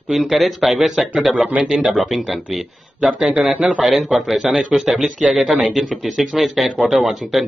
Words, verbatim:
To encourage private sector development in developing country. जो आपका international finance corporation है, इसको स्टैब्लिश किया गया था नाइनटीन फिफ्टी सिक्स में। इसका हेडक्वार्टर वाशिंगटन